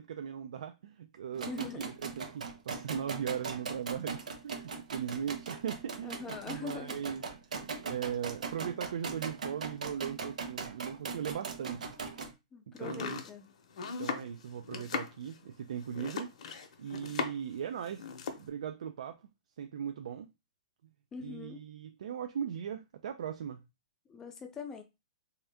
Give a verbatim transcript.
que também não dá. Eu tenho que passar nove horas no trabalho, infelizmente. Mas é, aproveitar que hoje eu tô de folga e vou ler um pouquinho. Ler um pouquinho, ler bastante. Então, então é isso, eu vou aproveitar aqui esse tempo livre. E, e é nóis. Obrigado pelo papo, sempre muito bom. Uhum. E tenha um ótimo dia. Até a próxima. Você também.